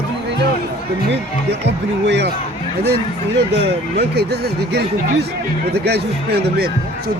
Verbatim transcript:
You know, the mid, they're opening way up. And then, you know, the non-K doesn't, they're getting confused with the guys who play on the mid. So